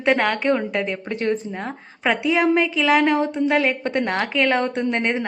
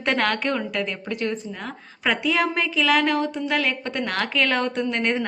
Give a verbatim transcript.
నాకే ఉంటుంది ఎప్పుడు చూసినా. ప్రతి అమ్మాయికి ఇలానే అవుతుందా లేకపోతే నాకే ఎలా అవుతుంది అనేది